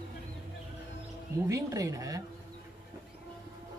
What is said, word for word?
Moving train है।